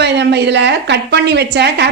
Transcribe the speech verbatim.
நம்ம இதில் கட் பண்ணி வச்ச